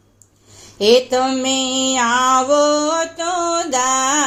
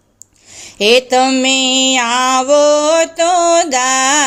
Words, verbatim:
એ તમે આવો તો દા